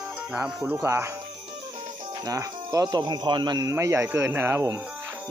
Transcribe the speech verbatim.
นะครับคุณลูกค้านะก็ตัวพังพรมันไม่ใหญ่เกินนะครับผม